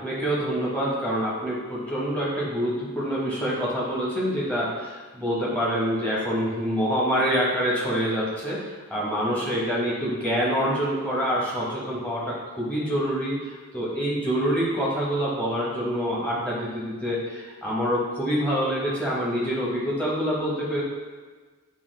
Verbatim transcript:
আপনাকেও ধন্যবাদ। কারণ আপনি প্রচন্ড একটা গুরুত্বপূর্ণ বিষয়ে কথা বলেছেন, যেটা বলতে পারেন যে এখন মহামারী আকারে ছড়িয়ে যাচ্ছে। আর মানুষের এটা নিয়ে একটু জ্ঞান অর্জন করা আর সচেতন হওয়াটা খুবই জরুরি। তো এই জরুরি কথাগুলা বলার জন্য আড্ডা দিতে, দিতে আমারও খুবই ভালো লেগেছে। আমার নিজের অভিজ্ঞতাগুলা বলতে পেরে